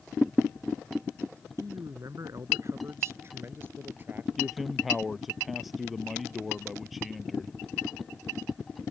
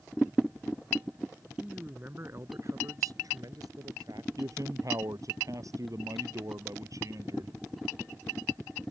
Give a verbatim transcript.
Do you remember Albert Hubbard's tremendous little tract? Give him power to pass through the mighty door by which he entered.